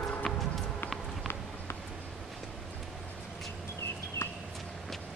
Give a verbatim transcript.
(no speech)